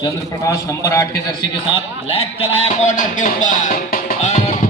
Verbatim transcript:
चंद्र प्रकाश number आठ के Jersey के साथ लैग चलाया कॉर्नर के ऊपर और